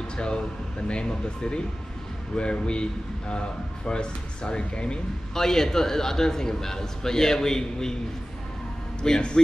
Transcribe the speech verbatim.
Tell the name of the city where we uh, first started gaming. Oh yeah, th I don't think it matters, but yeah, yeah we we we, yes. we